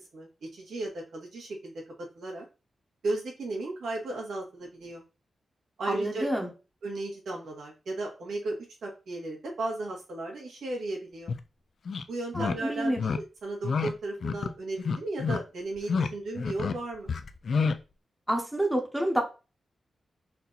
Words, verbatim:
kısmı geçici ya da kalıcı şekilde kapatılarak gözdeki nemin kaybı azaltılabiliyor. Ayrıca Anladım. önleyici damlalar ya da omega üç takviyeleri de bazı hastalarda işe yarayabiliyor. Bu Ha, yöntemlerden iyiymiş. biri sana doktor tarafından önerildi mi ya da denemeyi düşündüğün bir yol var mı? Aslında doktorum da